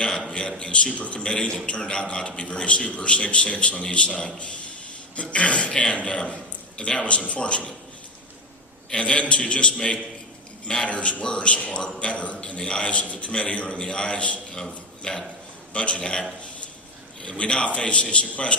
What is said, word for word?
Yeah, we had a super committee that turned out not to be very super, six six on each side, and um, that was unfortunate. And then to just make matters worse or better in the eyes of the committee or in the eyes of that Budget Act, we now face a sequester